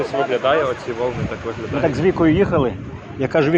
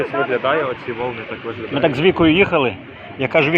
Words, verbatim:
Ось виглядає, оці волни так виглядають. Ми так з Вікою їхали, я кажу,